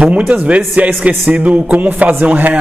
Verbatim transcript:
Por muitas vezes se é esquecido como fazer um real